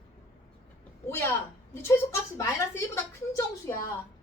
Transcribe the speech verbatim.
오야. 근데 최소값이 마이너스 일보다 큰 정수야.